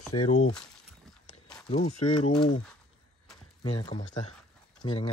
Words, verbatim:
Lucero. Lucero. Miren cómo está. Miren